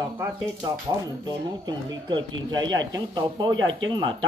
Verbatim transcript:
có thế tỏ khó một tổ nó trồng lý cơ chính trái ya chứng tàu phố ya chứng mà